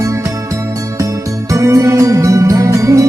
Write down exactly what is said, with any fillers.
(no speech)